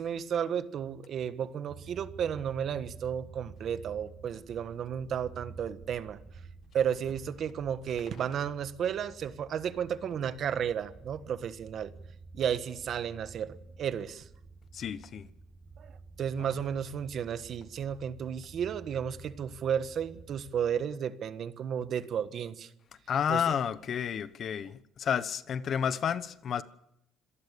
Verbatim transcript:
me he visto algo de tu eh, Boku no Hero, pero no me la he visto completa, o pues digamos, no me he untado tanto el tema. Pero sí he visto que como que van a una escuela, se for- haz de cuenta como una carrera, ¿no? Profesional. Y ahí sí salen a ser héroes. Sí, sí. Entonces más o menos funciona así, sino que en tu Hero, digamos que tu fuerza y tus poderes dependen como de tu audiencia. Entonces, Ah, ok, ok. O sea, s- entre más fans, más